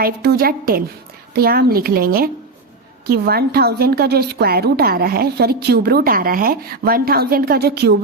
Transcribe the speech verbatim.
five to जा ten, तो यहाँ हम लिख लेंगे कि वन थाउजेंड का जो स्क्वायर रूट आ रहा है, सॉरी क्यूब रूट आ रहा है, वन थाउजेंड का जो क्यूब